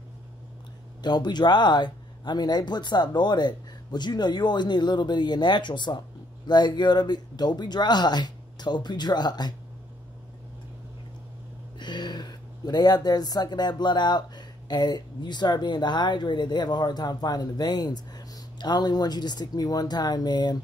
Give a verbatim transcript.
Don't be dry. I mean, they put something on it. But you know, you always need a little bit of your natural something. Like, you know what I mean? Don't be dry. Don't be dry. When they out there sucking that blood out and you start being dehydrated, they have a hard time finding the veins. I only want you to stick me one time, man.